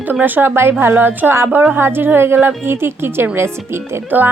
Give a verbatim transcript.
তোমরা সবাই ভালো আছো। আবারও হাজির হয়ে গেলাম ইথিক কিচেন রেসিপিতে। তো